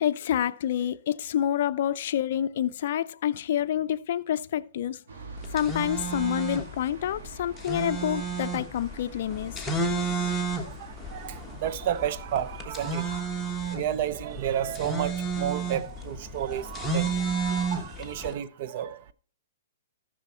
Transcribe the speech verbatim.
Exactly. It's more about sharing insights and hearing different perspectives. Sometimes someone will point out something in a book that I completely missed. That's the best part, isn't it? Realizing there are so much more depth to stories than initially preserved.